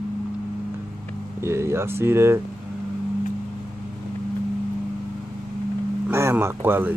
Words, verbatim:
Yeah, y'all see that? Man, my quality